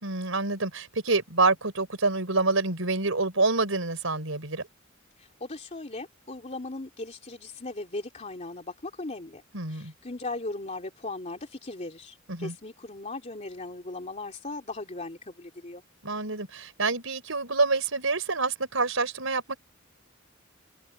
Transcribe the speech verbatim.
Hımm, anladım. Peki barkod okutan uygulamaların güvenilir olup olmadığını nasıl anlayabilirim? O da şöyle, uygulamanın geliştiricisine ve veri kaynağına bakmak önemli. Hımm. Güncel yorumlar ve puanlar da fikir verir. Hı hı. Resmi kurumlarca önerilen uygulamalarsa daha güvenli kabul ediliyor. Anladım. Yani bir iki uygulama ismi verirsen aslında karşılaştırma yapmak